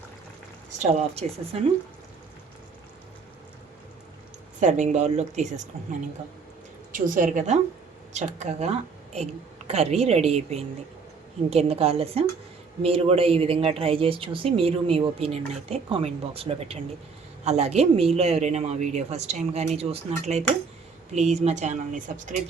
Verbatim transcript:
Stove off చేసేసాను. Serving బౌల్లోకి తీసేసుకుంటున్నాను. ఇంకా చూసారు కదా, చక్కగా ఎగ్ కర్రీ రెడీ అయిపోయింది. ఇంకెందుకు ఆలస్యం, మీరు కూడా ఈ విధంగా ట్రై చేసి చూసి మీరు మీ ఒపీనియన్ అయితే కామెంట్ బాక్స్లో పెట్టండి. అలాగే మీలో ఎవరైనా మా వీడియో ఫస్ట్ టైం కానీ చూస్తున్నట్లయితే ప్లీజ్ మా ఛానల్ని సబ్స్క్రైబ్